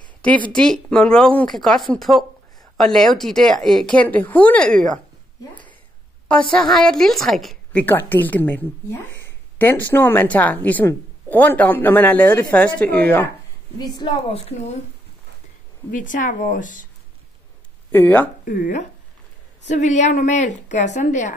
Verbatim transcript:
Det er fordi Monroe, hun kan godt finde på at lave de der øh, kendte hundeører. Ja. Og så har jeg et lille trick. Vi kan godt dele det med dem. Ja. Den snor, man tager ligesom rundt om, når man har lavet det første øre. Vi slår vores knude. Vi tager vores øre. øre. Så vil jeg normalt gøre sådan der.